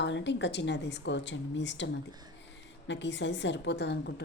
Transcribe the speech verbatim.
కావాలంటే ఇంకా చిన్నది తీసుకోవచ్చండి, మీ ఇష్టం. అది నాకు ఈ సైజు సరిపోతుంది అనుకుంటున్నాను.